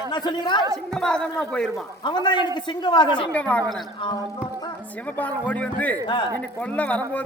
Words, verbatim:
என்ன சொல்லிக்கிறான்? சிங்க வாகனமா போயிருவான். அவன் தான் எனக்கு சிங்க வாகனம். சிங்க வாகனம் சிவபாலன் ஓடி வந்து என்னை கொல்ல வரும்போது